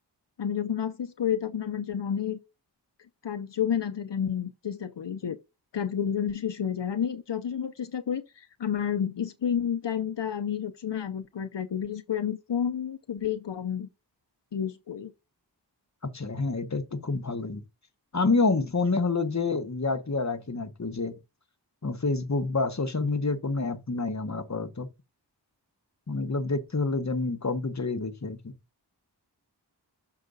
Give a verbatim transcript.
আমি যখন অফিস করি তখন আমার যেন অনেক কাজ জমে না থাকে। আমি চেষ্টা করি যে কাজগুলো যেন শেষ হয়ে যায়। আমি যথাসম্ভব চেষ্টা করি আমার স্ক্রিন টাইমটা আমি সবসময় অ্যাভয়েড করার ট্রাই করি। বিশেষ করে আমি ফোন খুবই কম ইউজ করি। আচ্ছা, হ্যাঁ, এটা তো খুব ভালোই। আমিও ফোনে হলো যে ইয়া টিয়া রাখি না আর কি, ওই যে ফেসবুক বা সোশ্যাল মিডিয়ার কোনো অ্যাপ নাই আমার আপাতত। এগুলো দেখতে হলে যে আমি কম্পিউটারেই দেখি আর কি।